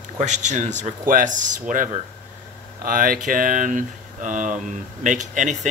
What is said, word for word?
questions, requests, whatever. I can um, make anything